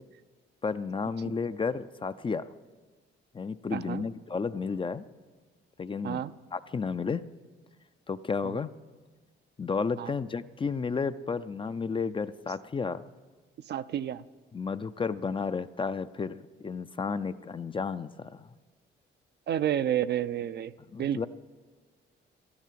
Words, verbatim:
पर ना अच्छा। मिले घर साथिया, यानी पूरी हाँ दुनिया की हाँ। दौलत मिल जाए लेकिन हाँ। साथी ना मिले तो क्या होगा? हाँ। दौलतें हाँ। जग की मिले पर ना मिले घर साथिया, साथी क्या? मधुकर बना रहता है फिर इंसान एक अनजान सा। अरे रे रे रे रे। बिल मतलब